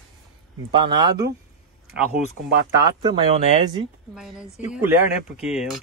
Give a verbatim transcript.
empanado, arroz com batata, maionese. Maionesinha. E colher, né? Porque